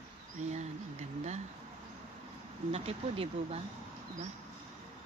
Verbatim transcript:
Ayan, ang ganda. Ang laki po, di po ba? Diba?